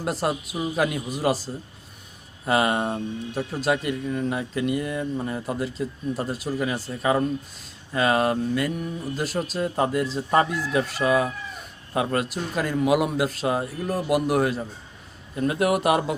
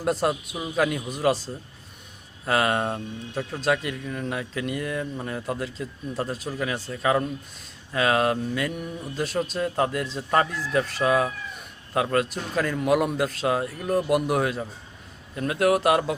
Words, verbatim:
বেচা চুলকানি হুজুর আছে ডক্টর জাকিরকে নিয়ে, মানে তাদেরকে তাদের চুলকানি আছে। কারণ মেন উদ্দেশ্য হচ্ছে তাদের যে তাবিজ ব্যবসা, তারপরে চুলকানির মলম ব্যবসা, এগুলো বন্ধ হয়ে যাবে। এমনিতেও তার